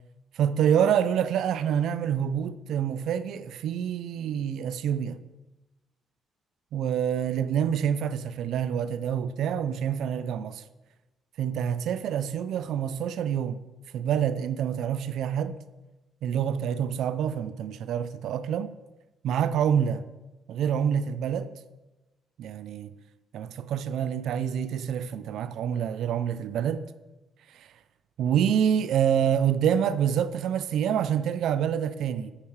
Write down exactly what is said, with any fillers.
فالطيارة قالوا لك لا احنا هنعمل هبوط مفاجئ في اثيوبيا، ولبنان مش هينفع تسافر لها الوقت ده وبتاع، ومش هينفع نرجع مصر. فانت هتسافر اثيوبيا خمستاشر يوم في بلد انت ما تعرفش فيها حد، اللغة بتاعتهم صعبة فانت مش هتعرف تتأقلم، معاك عملة غير عملة البلد. يعني يعني ما تفكرش بقى اللي انت عايز ايه تصرف، انت معاك عملة غير عملة البلد. وقدامك بالظبط خمس ايام عشان ترجع بلدك تاني.